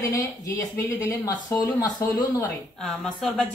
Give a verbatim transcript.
ഇതിന് G S ബിയിൽ ഇതില് മസോലു മസോലു എന്ന് പറയും. മസോൽ ബജ്ജി